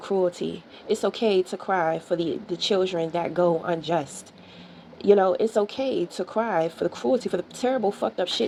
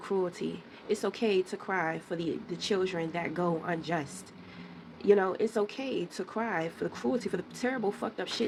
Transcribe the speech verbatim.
cruelty. It's okay to cry for the, the children that go unjust. You know, it's okay to cry for the cruelty, for the terrible fucked up shit